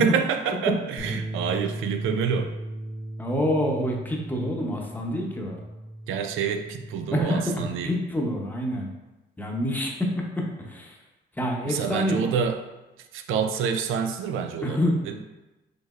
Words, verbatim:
Hayır, Felipe Melo. Oo, o Pitbull oğlum, aslan değil ki o. Gerçi evet, Pitbull'da o, aslan değil. Pitbull o, aynen. Yanlış. Yani Mesela bence efsane. o da Galatasaray efsanesidir bence o da.